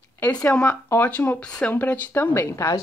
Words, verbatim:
essa é uma ótima opção pra ti também, tá?